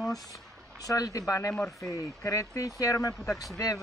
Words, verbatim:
Σε όλη την πανέμορφη Κρήτη. Χαίρομαι που ταξιδεύω